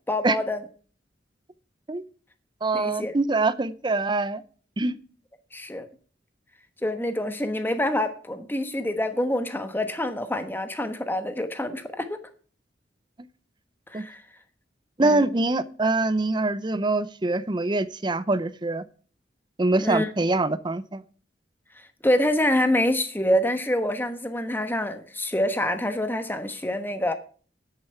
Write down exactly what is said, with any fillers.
薄薄的那哦，些，听起来很可爱。是，就是那种是你没办法不必须得在公共场合唱的话，你要唱出来的就唱出来了。嗯那您，呃，您儿子有没有学什么乐器啊？或者是有没有想嗯。培养的方向？对，他现在还没学，但是我上次问他上学啥，他说他想学那个